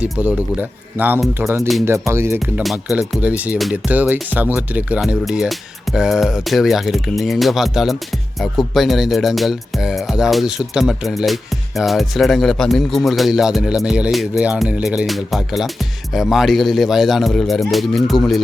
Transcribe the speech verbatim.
இருப்பதோடு கூட நாமும் தொடர்ந்து இந்த பகுதியில் இருக்கின்ற மக்களுக்கு உதவி செய்ய வேண்டிய தேவை சமூகத்தில் இருக்கிற அனைவருடைய தேவையாக இருக்குது. நீங்கள் எங்கே பார்த்தாலும் குப்பை நிறைந்த இடங்கள், அதாவது சுத்தமற்ற நிலை, சில இடங்களில் மின்குமுறுகள் இல்லாத நிலைமைகளை இவையான நிலைகளை நீங்கள் பார்க்கலாம். மாடிகளிலே வயதானவர்கள் வரும்போது மின்குமுள்